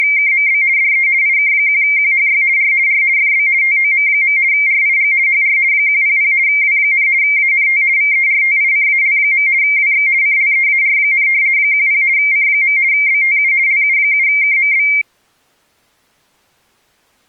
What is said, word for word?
(no speech)